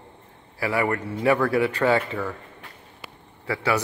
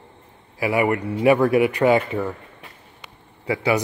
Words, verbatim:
And I would never get a tractor that doesn't